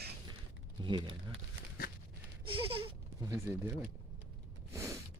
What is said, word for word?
Yeah. What is it doing?